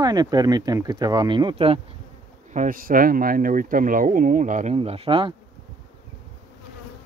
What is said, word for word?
Mai ne permitem câteva minute. Hai să mai ne uităm la unul la rând, așa.